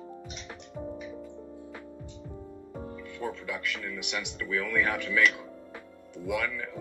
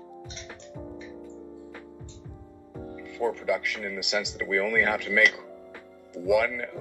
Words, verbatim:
for production in the sense that we only have to make one